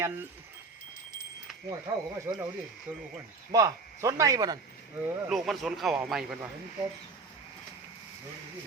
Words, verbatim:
ยันโอ้ยเข้าก็มาสนเอาดิสนลูกมันบ่สนไม่บ่นั่นลูกมันสนเข้าเอาไม่เพิ่นว่า